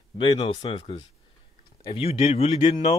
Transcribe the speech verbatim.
It made no sense because if you did really didn't know,